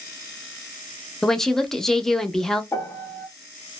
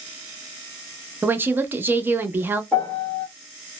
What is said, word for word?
But when she looked at Jaeju and beheld